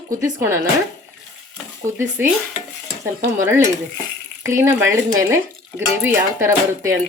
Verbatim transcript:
ಕುದಿಸ್ಕೊಳೋಣ. ಕುದಿಸಿ ಸ್ವಲ್ಪ ಮರಳಿದೆ, ಕ್ಲೀನಾಗಿ ಮರಳಿದ ಮೇಲೆ ಗ್ರೇವಿ ಯಾವ ಥರ ಬರುತ್ತೆ ಅಂತ